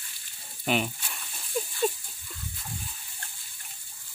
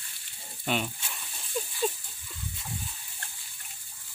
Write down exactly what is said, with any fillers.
Oh.